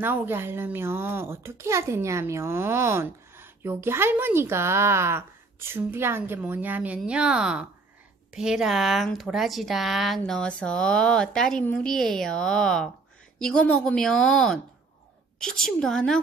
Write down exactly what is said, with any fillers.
나오게 하려면 어떻게 해야 되냐면, 여기 할머니가 준비한 게 뭐냐면요, 배랑 도라지랑 넣어서 딸이 물이에요. 이거 먹으면 기침도 안 하고